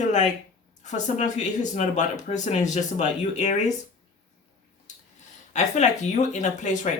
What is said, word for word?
feel like for some of you, if it's not about a person, it's just about you, Aries. I feel like you're in a place right